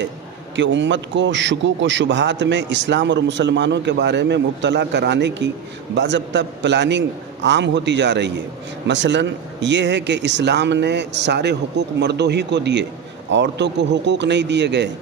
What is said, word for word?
कि उम्मत को शुकूक व शुबहात में इस्लाम और मुसलमानों के बारे में मुब्तला कराने की बाज़ाब्ता प्लानिंग आम होती जा रही है। मसलन ये है कि इस्लाम ने सारे हुकूक मर्दों ही को दिए, औरतों को हुकूक नहीं दिए गए।